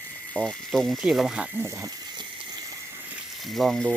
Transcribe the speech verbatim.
ออกตรงที่เราหักนะครับลองดู